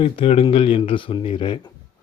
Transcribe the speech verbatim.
தேடுங்கள் என்று சொன்னீரே,